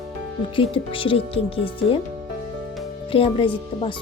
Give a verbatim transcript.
үлкейтіп кішірейткен кезде преобразитті басып